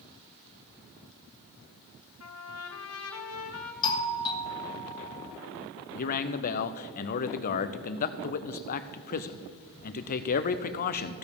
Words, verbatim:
He rang the bell and ordered the guard to conduct the witness back to prison and to take every precaution